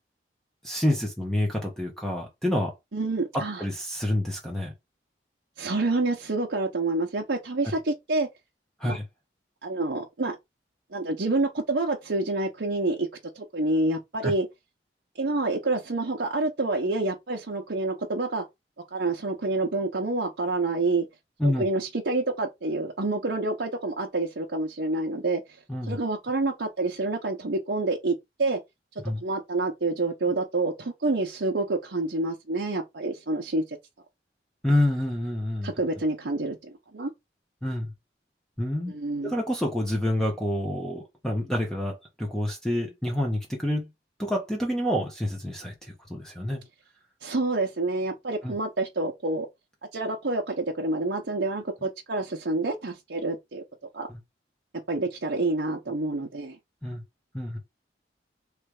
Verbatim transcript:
親切の見え方というか、ってのはうん、あったりああ。するんですかね？それはね、すごくあると思います。やっぱり旅はい。先って、ま、はい。あの、ま、なんだろう、自分の言葉が通じない国に行くと特にやっぱはい。り、今はいくらスマホがあるとはいえ、やっぱりその国の言葉がわからない、その国の文化もわからない、その国うん。のしきたりとかっていう暗黙の了解とかもあったりするかもしれないので、それがうん。わからなかったりする中に飛び込んでいって、ちょっとうん。困ったなっていう状況だと、特にすごく感じますね、やっぱりその親切さを。うんうんうんうんうんうん。格別に感じるっていうのかな。うん。ううん。だかん。らこそ、こう自分がこう、ま、誰かが旅行して日本に来てくれるとかっていう時にも親切にしたいっていうことですよね？そうですね、やっぱりうん。困った人をこう、あちらが声をかけてくるまで待つんではなく、こっちから進んで助けるっていうことが、うん。やっぱりできたらいいなと思うので。うん、うん。